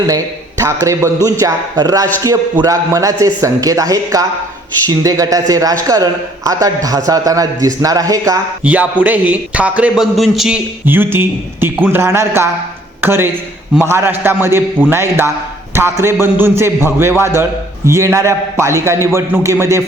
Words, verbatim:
ठाकरे बंधूंच्या राजकीय पुरागमनाचे संकेत आहेत का? शिंदे गटाचे राजकारण आता ढासळताना दिसणार आहे का? यापुढेही ठाकरे बंधूंची युती टिकून राहणार का? खरेच महाराष्ट्रामध्ये पुन्हा एकदा ठाकरे बंधूंचे भगवे वादळ येणाऱ्या पालिका निवडणुकीमध्ये